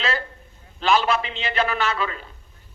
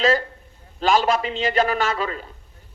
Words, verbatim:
লাল বাতি নিয়ে যেন না ঘোরে।